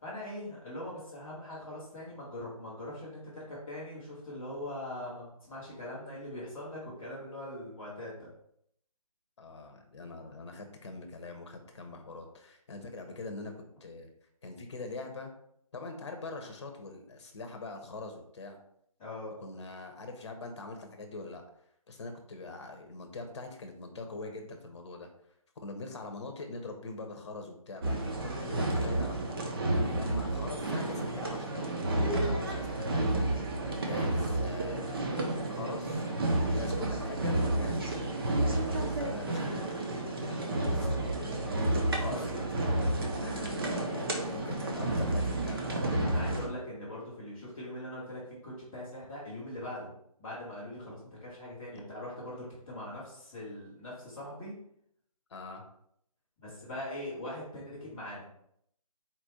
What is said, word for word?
فانا ايه اللي هو بس اهم حاجه خلاص تاني ما تجرب ما تجربش ان انت تركب تاني، وشفت اللي هو ما بتسمعش كلامنا ايه اللي بيحصل لك والكلام اللي هو المعتاد ده. اه انا انا خدت كم كلام وخدت كم حوارات. يعني فاكر قبل كده ان انا كنت، كان في كده لعبه، طبعا انت عارف بقى الرشاشات والاسلحه بقى الخرز وبتاع. اه. فكنا عارف، مش عارف بقى انت عملت الحاجات دي ولا لا، بس انا كنت بقى المنطقه بتاعتي كانت منطقه قويه جدا في الموضوع ده. فكنا بنطلع على مناطق نضرب بيهم بقى بالخرز وبتاع بقى، كل واحد فينا يجمع الخرز بتاعته سلاح عشان يبقى مثلا جاهز، آه، خرز، جاهز كل حاجه، جاهز بال- بالزبده بقى يا باشا، بس انا عايز اقول لك ان برضه في اللي شفت اليوم اللي انا قلت لك فيه الكوتش بتاعي ساعة ده، اليوم اللي بعده بعد ما قالوا لي خلاص ما تركبش حاجه تاني بتاع، رحت برضه ركبت مع نفس ال... نفس صاحبي. اه بس بقى ايه، واحد تاني ركب معانا.